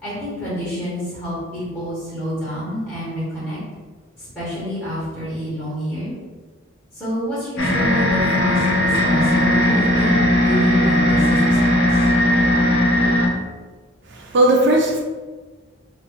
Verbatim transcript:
I think traditions help people slow down and reconnect, especially after a long year. So, what's usually the first Christmas you do when the season starts? Well, the first